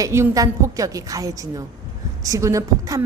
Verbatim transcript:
융단 폭격이 가해진 후 지구는 폭탄